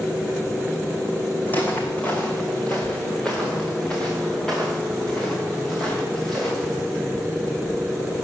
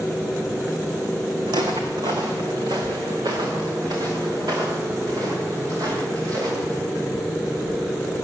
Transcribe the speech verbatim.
(no speech)